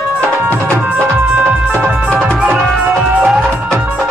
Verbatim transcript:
(no speech)